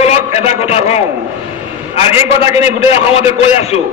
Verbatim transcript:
এটা কথা কওঁ আৰু এই কথাখিনি গোটেই অসমতে কৈ আছো